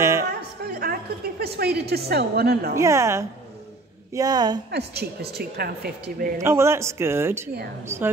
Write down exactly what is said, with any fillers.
I suppose I could be persuaded to sell one along. Yeah, yeah. As cheap as two pounds fifty, really. Oh, well, that's good. Yeah. So